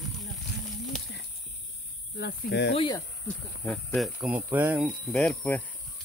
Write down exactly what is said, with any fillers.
Las cincullas. Este, como pueden ver, pues